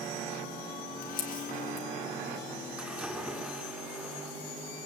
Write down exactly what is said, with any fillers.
(no speech)